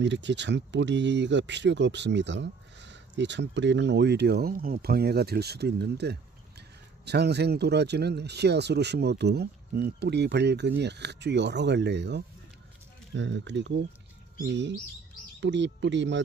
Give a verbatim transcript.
이렇게 잔뿌리가 필요가 없습니다. 이 잔뿌리는 오히려 방해가 될 수도 있는데, 장생도라지는 씨앗으로 심어도 뿌리 발근이 아주 여러 갈래예요. 그리고 이 뿌리 뿌리마다